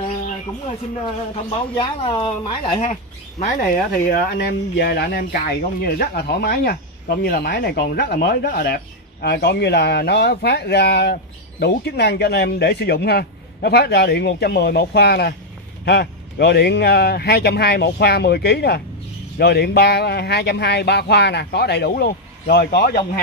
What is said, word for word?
Cũng xin thông báo giá máy lại ha. Máy này thì anh em về là anh em cài coi như là rất là thoải mái nha. Coi như là máy này còn rất là mới, rất là đẹp. À, coi như là nó phát ra đủ chức năng cho anh em để sử dụng ha. Nó phát ra điện một trăm mười một pha nè ha, rồi điện hai trăm hai mươi một pha mười ki lô gam nè, rồi điện ba hai trăm hai mươi ba pha nè, có đầy đủ luôn. Rồi có dòng